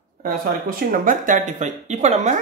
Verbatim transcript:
Sorry question number thirty-five. இப்போ நம்ம